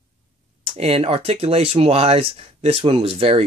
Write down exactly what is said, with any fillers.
And articulation wise, this one was very